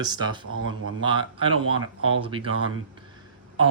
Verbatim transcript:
this stuff all in one lot. I don't want it all to be gone